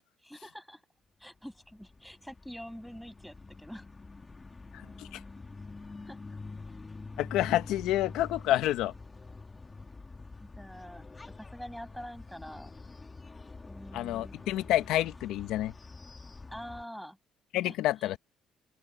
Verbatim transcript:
確かに。さっきよんぶんのいちやったけど。ひゃくはちじゅうカ国あるぞ。じゃあ、さすがに当たらんから。あの、行ってみたい大陸でいいんじゃない？ああ。大陸だったら